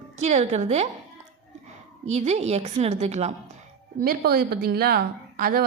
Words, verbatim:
கீழே இருக்கிறது இது எக்ஸ்ன்னு எடுத்துக்கலாம். மேற்பகுதி பார்த்திங்களா, அதை